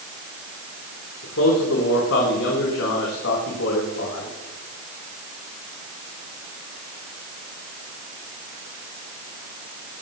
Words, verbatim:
The close of the war found the younger John a stocky boy of five.